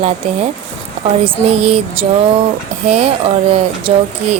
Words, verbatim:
लाते हैं। और इसमें ये जौ है और जौ की